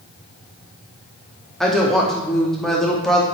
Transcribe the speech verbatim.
I don't want to lose my little brother.